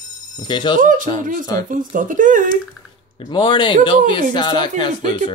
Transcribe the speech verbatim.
Okay, Chelsea. Oh, children, it's time to start the day. Good morning. Good Don't morning. be a sad outcast loser.